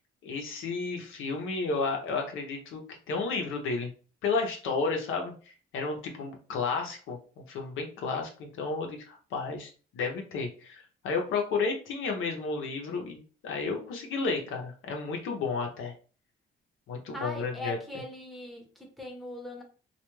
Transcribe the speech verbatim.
Esse filme, eu, a- eu acredito que tem um livro dele. Pela história, sabe? Era um tipo um clássico, um filme bem clássico, então eu disse, rapaz, deve ter. Aí eu procurei, tinha mesmo o livro, e aí eu consegui ler, cara. É muito bom até. Muito bom, Ai, Grande é Gatsby. aquele que tem o Leonardo.